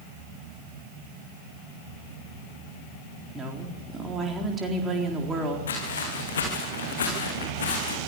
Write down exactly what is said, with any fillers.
No, no, I haven't anybody in the world.